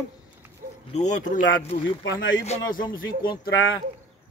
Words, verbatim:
Do outro lado do Rio Parnaíba nós vamos encontrar